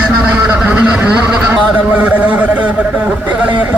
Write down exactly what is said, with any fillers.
കൃഷ്ണതയുടെ പുതിയ പൂർവ്വപാദങ്ങളുടെ ലോകത്ത് കുട്ടികളെ